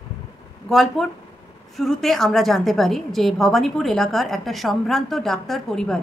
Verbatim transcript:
গল্পর শুরুতে আমরা জানতে পারি যে ভবানীপুর এলাকার একটা সম্ভ্রান্ত ডাক্তার পরিবার